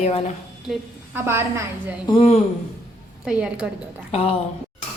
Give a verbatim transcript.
દેવાના એટલે આ બહાર ના આવી જાય. હમ તૈયાર કરી દો. હા